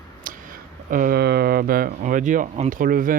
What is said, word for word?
euh, ben, on va dire entre le vingt